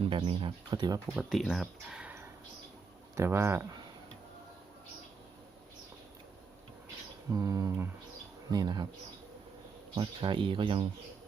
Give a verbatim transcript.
แบบนี้นะครับก็ถือว่าปกตินะครับแต่ว่าอืมนี่นะครับวัดขา E ก็ยัง